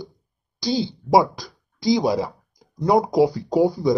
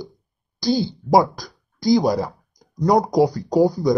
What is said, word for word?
Tea but tea വരാം, not coffee. Coffee വരാം.